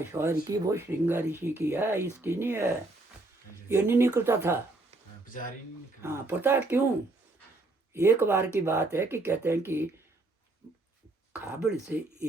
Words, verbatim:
शहर की बहुत श्रृंगार ऋषि की है, इसकी नहीं है। ये नहीं निकलता था। हाँ, पता क्यों? एक बार की बात है कि कहते हैं कि खाबड़ से